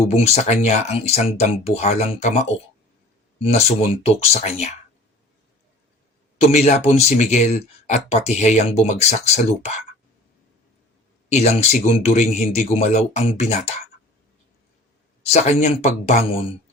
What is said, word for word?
Bubong sa kanya ang isang dambuhalang kamao na sumuntok sa kanya. Tumilapon si Miguel at pati Heyang bumagsak sa lupa. Ilang segundo ring hindi gumalaw ang binata. Sa kanyang pagbangon